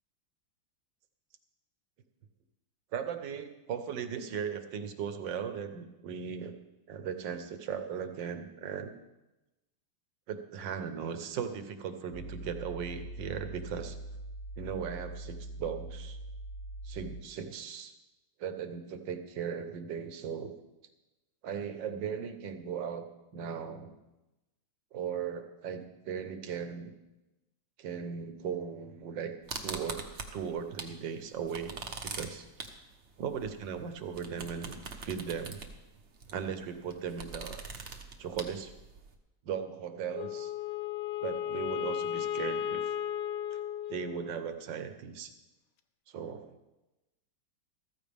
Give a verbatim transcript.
Probably, hopefully this year, if things goes well, then we have the chance to travel again. And but I don't know, it's so difficult for me to get away here because you know I have six dogs, six six that I need to take care every day. So I, I barely can go out now, or I barely can can go like two or two or three days away because nobody's gonna watch over them and feed them unless we put them in the chocolates dog hotels. But they would also be scared if they would have anxieties. So